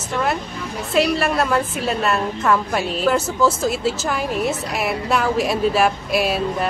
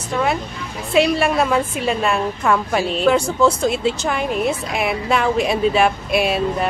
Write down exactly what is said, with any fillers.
Restaurant. Same lang naman sila ng company. We're supposed to eat the Chinese and now we ended up in the